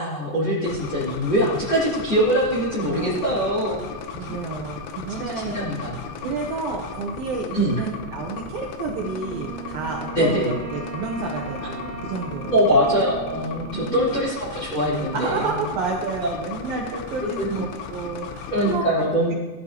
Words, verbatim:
아, 어릴 때 진짜 왜 아직까지도 기억을 하고 있는지 모르겠어요. 진짜 신기합니다. 그래서 거기에 있는 음. 나오는 캐릭터들이 다 어떤 동명사가 돼요. 그 정도. 어 맞아요. 저 똘똘이 스머프 좋아했는데. 아 맞아요. 맨날 똘똘이 먹고. 그러니까요. 너무